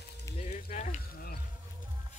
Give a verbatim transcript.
Leave it there.